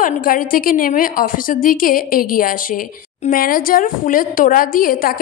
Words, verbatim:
গাড়ি থেকে নেমে অফিসের দিকে এগিয়ে আসে। ম্যানেজার ফুলের তোড়া দিয়ে তাকে